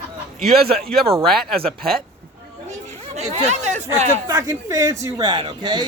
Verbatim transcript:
You as a you have a rat as a pet? It's a, it's a fucking fancy rat, okay?